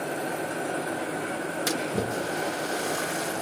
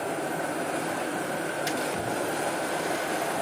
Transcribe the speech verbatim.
(no speech)